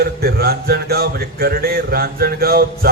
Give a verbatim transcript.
ते रांजणगाव म्हणजे करडे रांजणगाव